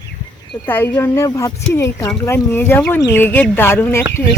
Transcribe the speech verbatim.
তো তাই জন্য ভাবছি যে এই কাঁকড়া নিয়ে যাব, নিয়ে গিয়ে দারুণ একটি